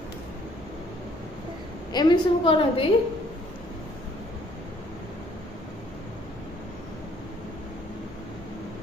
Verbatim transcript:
एमती सब करती